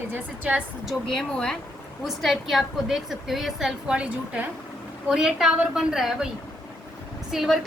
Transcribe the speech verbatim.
जैसे चेस जो गेम हो है उस टाइप की आपको देख सकते हो। ये सेल्फ वाली जूट है और ये टावर बन रहा है भाई सिल्वर